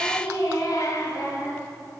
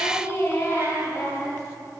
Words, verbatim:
(no speech)